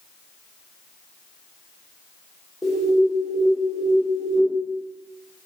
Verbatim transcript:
(no speech)